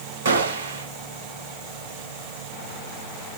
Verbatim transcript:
(no speech)